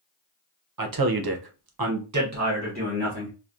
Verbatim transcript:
I tell you, Dick, I'm dead tired of doing nothing.